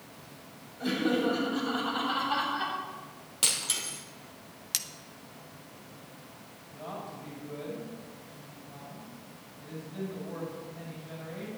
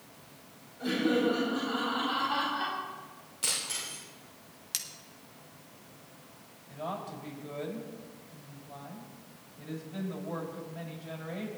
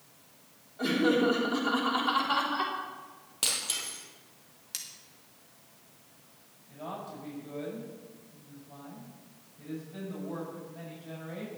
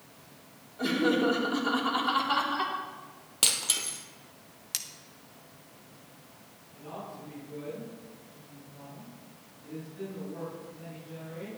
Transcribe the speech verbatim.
It ought to be good. It has been the work of many generations.